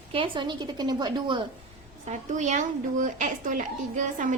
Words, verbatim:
Okay, so ni kita kena buat dua. Satu yang dua x tolak tiga sama